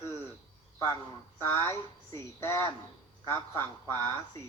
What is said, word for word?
คือฝั่งซ้ายสี่แต้มครับฝั่งขวาสี่